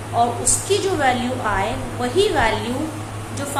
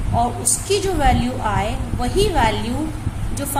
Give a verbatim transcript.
और उसकी जो वैल्यू आए वही वैल्यू जो